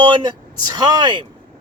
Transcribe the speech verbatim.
on time.